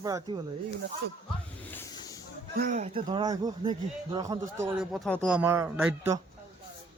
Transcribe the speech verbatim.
ৰাতি হ'লে এই এতিয়া ধৰা আহিব নে কি? ধৰা সন্তুষ্ট কৰি পঠাটো আমাৰ দায়িত্ব।